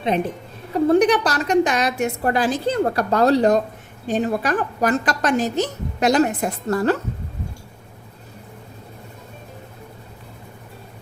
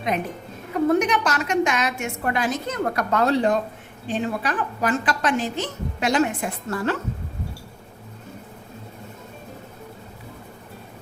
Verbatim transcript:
రండి. ముందుగా పానకం తయారు చేసుకోవడానికి ఒక బౌల్లో నేను ఒక వన్ కప్ అనేది బెల్లం వేసేస్తున్నాను.